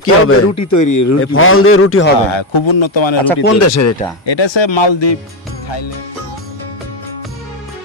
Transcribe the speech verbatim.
কি হবে রুটি তৈরি ফল দিয়ে রুটি হবে খুব উন্নত মানের রুটি কোন দেশের এটা এটা আছে মালদ্বীপ থাইল্যান্ড